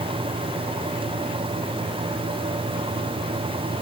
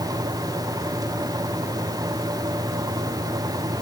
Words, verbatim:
(no speech)